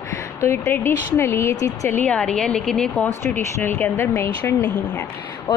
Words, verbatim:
तो ये ट्रेडिशनली ये चीज़ चली आ रही है, लेकिन ये कॉन्स्टिट्यूशनल के अंदर मेंशन नहीं है। और